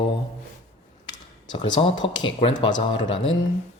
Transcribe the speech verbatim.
자, 그래서 터키 그랜드 바자르라는